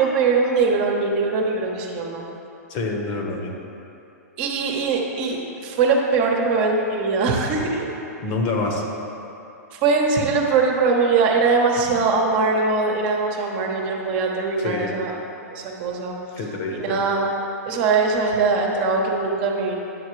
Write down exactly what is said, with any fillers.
Pero negro, ni negro, negro que se llama. Sí, negro Noni. Y, y, y fue lo peor que probé en mi vida. Nunca más. Fue en serio lo peor que probé en mi vida. Era demasiado amargo, era demasiado amargo. Yo no podía Sí, terminar esa, esa cosa. qué Y terrible. nada, esa, esa es la, el trago que nunca me